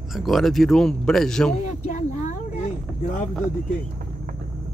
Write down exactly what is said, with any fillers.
Agora virou um brejão. Ei, aqui é a Laura. Ei, grávida de quem?